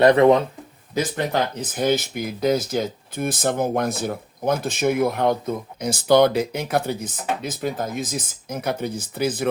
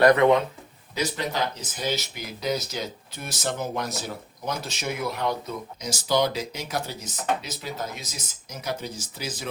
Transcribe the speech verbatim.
Hello everyone, this printer is H P DeskJet two seven one zero. I want to show you how to install the ink cartridges. This printer uses ink cartridges three zero